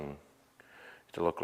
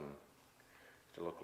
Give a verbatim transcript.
to look